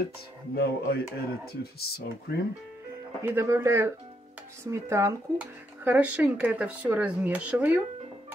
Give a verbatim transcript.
Now I added sour cream. И добавляю сметанку. Хорошенько это все размешиваю.